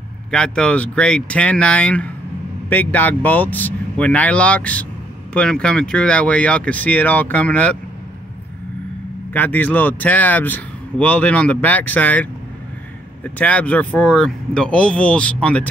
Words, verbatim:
Got those grade ten nine big dog bolts with night locks. Put them coming through, that way y'all can see it all coming up. Got these little tabs welded on the back side. The tabs are for the ovals on the